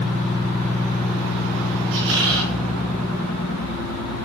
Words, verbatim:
(no speech)